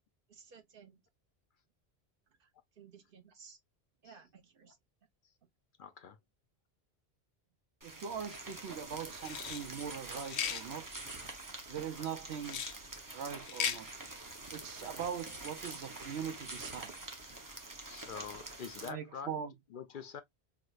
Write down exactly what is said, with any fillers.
certain conditions. Yeah, accuracy. Okay. If you are speaking about something moral right or not, there is nothing right or not. It's about what is the community decide. So is that like right, for, what you said?